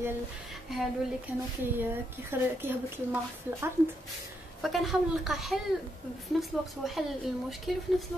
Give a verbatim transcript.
هادو اللي كانوا كي كيهبط الماء في الارض، فكنحاول نلقى حل في نفس الوقت هو حل المشكل وفي نفس الوقت